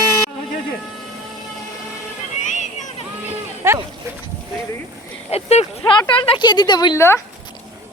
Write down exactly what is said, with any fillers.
এত ফটোটা কে দিতে বললো?